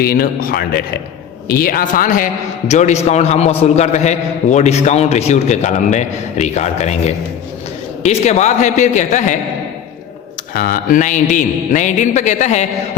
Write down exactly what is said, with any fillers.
तीन हंड्रेड है। ये आसान है, जो डिस्काउंट हम वसूल करते हैं वो डिस्काउंट रिसीव्ड के कॉलम में रिकॉर्ड करेंगे। इसके बाद है फिर कहता है हाँ नाइनटीन नाइनटीन पे कहता है